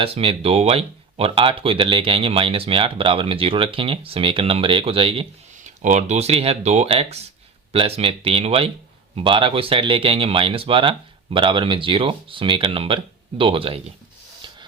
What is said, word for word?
Plus में दो Y और आठ को इधर लेके आएंगे, माइनस में आठ बराबर में जीरो रखेंगे, समीकरण नंबर एक हो जाएगी। और दूसरी है दो एक्स प्लस में तीन वाई, बारह को इस साइड लेके आएंगे, माइनस बारह बराबर में जीरो, समीकरण नंबर दो हो जाएगी।